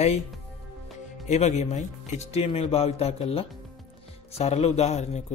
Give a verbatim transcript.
ඇයි ඒ වගේමයි H T M L භාවිතා කරලා සරල උදාහරණයක්